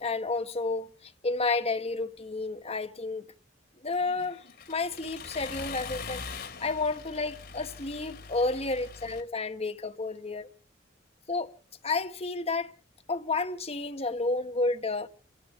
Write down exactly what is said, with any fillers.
And also in my daily routine, I think the my sleep schedule, as I said, I want to like a sleep earlier itself and wake up earlier. So I feel that a one change alone would uh,